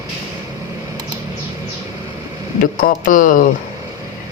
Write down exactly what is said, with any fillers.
The couple